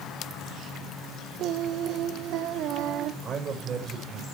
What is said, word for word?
I'm a pleasure.